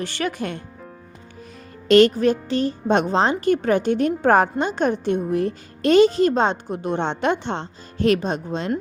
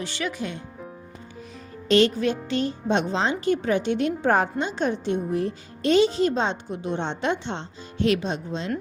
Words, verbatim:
आवश्यक है। एक व्यक्ति भगवान की प्रतिदिन प्रार्थना करते हुए एक ही बात को दोहराता था, हे भगवान,